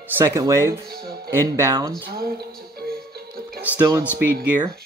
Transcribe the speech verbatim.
Second wave, inbound, still in speed gear.